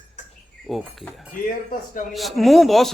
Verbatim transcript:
okay ਯਾਰ, ਮੂੰਹ ਬਹੁਤ